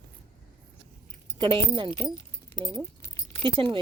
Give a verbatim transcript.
ఇక్కడ ఏంటంటే నేను కిచెన్